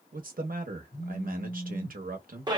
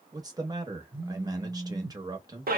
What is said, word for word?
What's the matter? I managed to interrupt him.